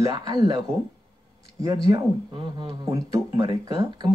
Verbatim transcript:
la'allahum yarji'un, untuk mereka